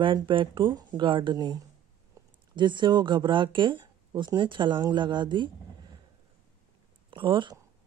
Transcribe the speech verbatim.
went back to gardening, जिससे वो घबरा के उसने छलांग लगा दी और